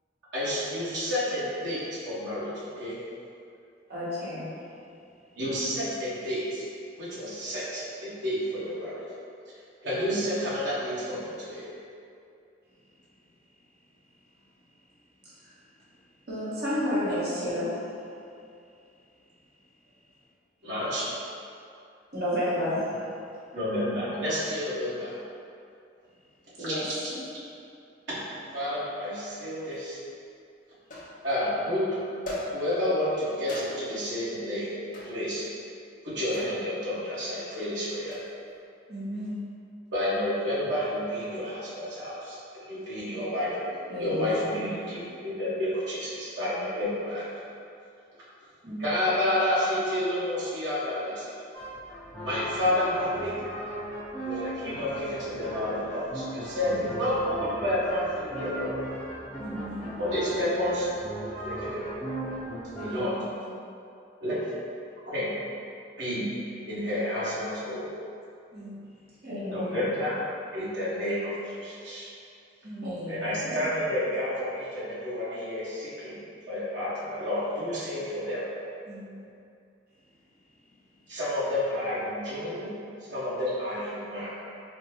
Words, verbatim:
I s- you've set a date for marriage, okay? Okay. You set a date. Which one? Set a date for your marriage. Can you set another date for me today? Mm, sometime next year, March, November. November. Next year, November. Yes. Father, I seal this. Ah, who, whoever want to get into the same lane, please put your hand on your tongue as I pray this prayer. Amen. By November, you'll be in your husband's house, and you'll be in your wife. Your wife will be Amen. with you in the name of Jesus. By November. My Father, my Maker, you're the King of Kings and the Lord of Lords. You said, not all weapon will prevail. For this purpose, you've taken her. Lord, let Queen be in her husband's home in Amen. November in the name of Jesus. And I Amen. stand in the gap for each and everyone here seeking for a partner. Lord, do same for them. Some of them are in June, some of them are in March.